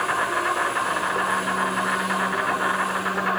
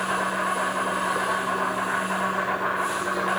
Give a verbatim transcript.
(no speech)